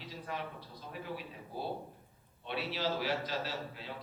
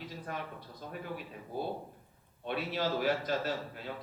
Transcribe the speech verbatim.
증상을 거쳐서 회복이 되고 어린이와 노약자 등 면역